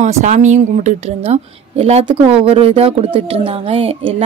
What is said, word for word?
சாமியும் கும்பிட்டுட்டு இருந்தோம். எல்லாத்துக்கும் ஒவ்வொரு இதா கொடுத்துட்டு இருந்தாங்க. எல்லா